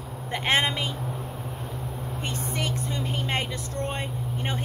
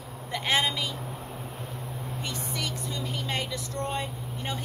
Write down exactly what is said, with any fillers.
the enemy. He seeks whom he may destroy. You know,